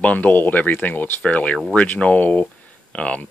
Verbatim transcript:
bundled. Everything looks fairly original. Um,